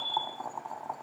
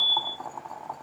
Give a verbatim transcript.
(no speech)